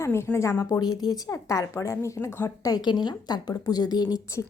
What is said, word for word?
আমি এখানে জামা পরিয়ে দিয়েছি আর তারপরে আমি এখানে ঘরটা এঁকে নিলাম, তারপরে পুজো দিয়ে নিচ্ছি।